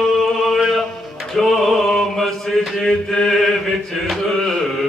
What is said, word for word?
जो मस्जिद विच